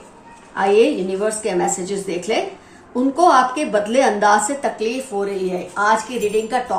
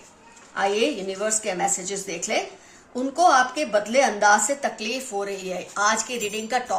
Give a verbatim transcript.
आइए यूनिवर्स के मैसेजेस देख ले। उनको आपके बदले अंदाज से तकलीफ हो रही है। आज की रीडिंग का